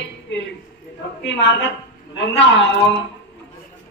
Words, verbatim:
भक्ती मार्गात गंगा